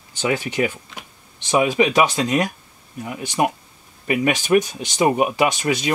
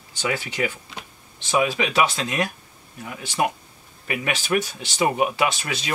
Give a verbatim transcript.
So you have to be careful. So there's a bit of dust in here. You know, it's not been messed with. It's still got a dust residue